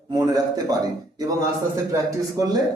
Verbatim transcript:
মনে রাখতে পারি এবং আস্তে আস্তে প্র্যাকটিস করলে